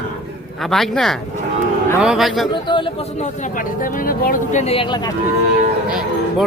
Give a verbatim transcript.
ভাগ না মামা ভাগ না পছন্দ হচ্ছে না পাঠিয়ে বড় দুটো নেই এক লাখ আট